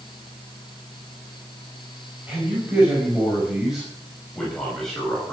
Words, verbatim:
"Can you get any more of these?" went on Mister Robert.